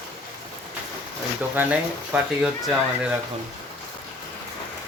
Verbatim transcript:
ওই দোকানে পার্টি হচ্ছে আমাদের এখন।